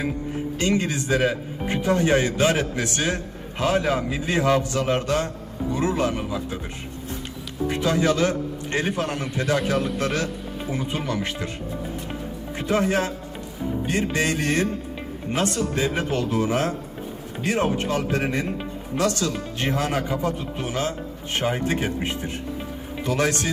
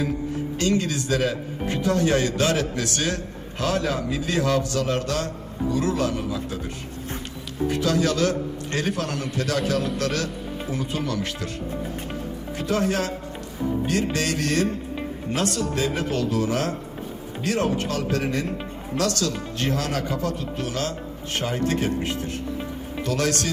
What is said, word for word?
İngilizlere Kütahya'yı dar etmesi hala milli hafızalarda gururla anılmaktadır. Kütahyalı Elif Ana'nın fedakarlıkları unutulmamıştır. Kütahya bir beyliğin nasıl devlet olduğuna, bir avuç alperinin nasıl cihana kafa tuttuğuna şahitlik etmiştir. Dolayısıyla